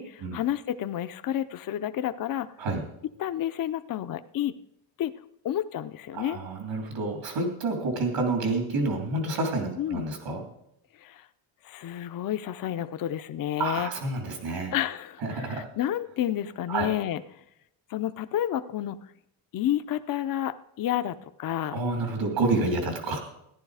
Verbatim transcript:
うん。話しててもエスカレートするだけだから、はい。一旦冷静になった方がいいって思っちゃうんですよね。ああ、なるほど。そういったこう喧嘩の原因っていうのは、ほんと些細なことなんうん。ですか？すごい些細なことですああ、ね。そうなんですね。なんて言うんですかはい。ね、その例えばこの言い方が嫌だとか、ああ、なるほど、語尾が嫌だとか。